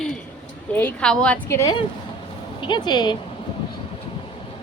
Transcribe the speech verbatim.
এই খাবো আজকে রে, ঠিক আছে।